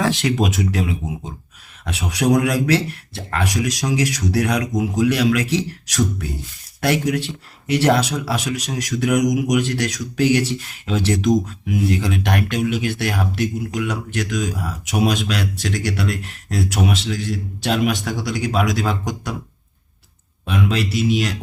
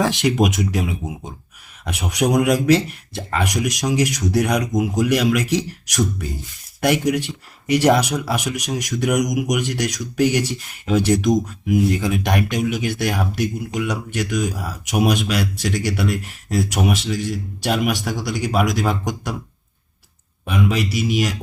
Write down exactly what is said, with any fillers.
সেই বছর দিয়ে আমরা গুণ করব। আর সবসময় মনে রাখবে যে আসলের সঙ্গে সুদের হার গুণ করলে আমরা কি সুদ পেয়ে যাই, তাই করেছি। এই যে আসল আসলের সঙ্গে সুদের হার গুণ করেছি তাই সুদ পেয়ে গেছি। এবার যেহেতু এখানে টাইমটা উল্লেখ হয়েছে তাই হাফ দিয়ে গুণ করলাম, যেহেতু ছ মাস বা সেটাকে তাহলে ছ মাস লেগেছে চার মাস থাকো তাহলে কি বারো দিয়ে ভাগ করতাম, ওয়ান বাই তিন